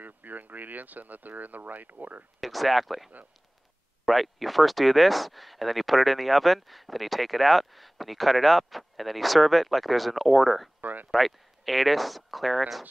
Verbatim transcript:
your ingredients and that they're in the right order. Exactly. Yeah. Right? You first do this, and then you put it in the oven, then you take it out, then you cut it up, and then you serve it like there's an order. Right. Right? A T I S, clearance,